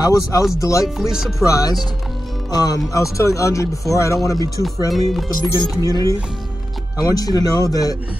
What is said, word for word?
I was I was delightfully surprised. Um, I was telling Andre before, I don't want to be too friendly with the vegan community. I want you to know that